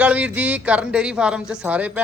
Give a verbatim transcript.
ਵੀਰ ਜੀ ਕਰਨ dairy farm ਚ ਸਾਰੇ